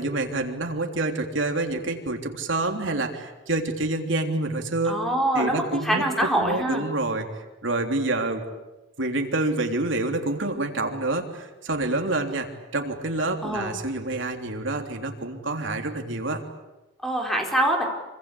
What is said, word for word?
Giữa màn hình nó hông có chơi trò chơi với những cái người trong xóm hay là chơi trò chơi dân gian như mình hồi xưa, Ồ, thì nó nó mất cái khả cũng năng xã sẽ hội ha. đúng rồi. Rồi bây giờ quyền riêng tư về dữ liệu nó cũng rất là quan trọng nữa. Sau này lớn lên nha, trong một cái lớp mà Ờ. sử dụng A-I nhiều đó thì nó cũng có hại rất là nhiều á. Ồ, hại sao á bạn?